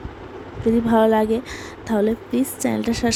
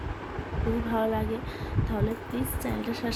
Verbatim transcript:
যদি ভালো লাগে তাহলে প্লিজ চ্যানেলটা